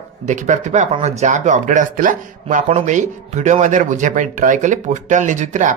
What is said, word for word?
देखिपारे आपन जहाँ भी अपडेट आसाला मुझे भिडियो मध्य बुझाई ट्राए कली पोस्टाल नियुक्ति